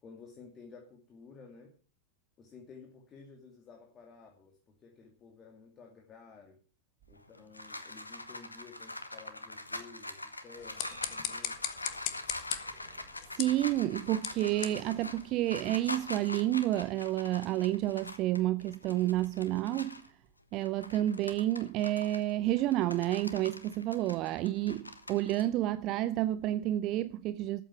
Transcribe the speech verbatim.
Quando você entende a cultura, né? Você entende por que Jesus usava parábolas, porque aquele povo era muito agrário. Então, eles entendiam quando se falava de ovelha, de terra, de Sim, porque até porque é isso, a língua, ela, além de ela ser uma questão nacional, ela também é regional, né? Então é isso que você falou. Aí, olhando lá atrás, dava para entender por que que Jesus